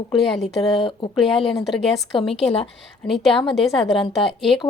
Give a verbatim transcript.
उकळी आली तर उकळी आल्यानंतर गॅस कमी केला आणि त्यामध्ये साधारणतः एक